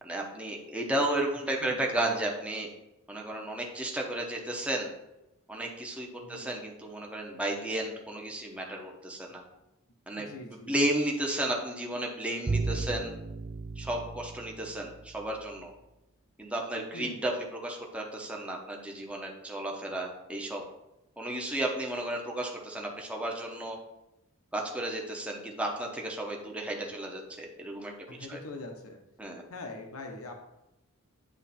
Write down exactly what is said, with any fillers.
মানে আপনি এটাও এরকম টাইপের একটা কাজ যে আপনি মনে করেন অনেক চেষ্টা করে যাইতেছেন, অনেক কিছুই করতেছেন কিন্তু মনে করেন বাই দি এন্ড কোন কিছুই ম্যাটার করতেছে না। মানে জি, ব জি। ব্লেম নিতেছেন, আপনি জীবনে ব্লেম নিতেছেন, সব কষ্ট নিতেছেন সবার জন্য। কিন্তু আপনার হুম, গ্রিড টা আপনি প্রকাশ করতে পারতেছেন না। আপনার যে জীবনের চলাফেরা এইসব কোন কিছুই আপনি মনে করেন প্রকাশ করতেছেন না। আপনি সবার জন্য কাজ করে যাইতেছেন। কিন্তু আপনার থেকে সবাই দূরে হাইটা চলে যাচ্ছে। এরকম একটা হেঁটে বিষয়। চলে যাচ্ছে। হ্যাঁ, হ্যাঁ, এই ভাই আপ